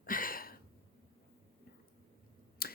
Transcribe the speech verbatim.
(no speech)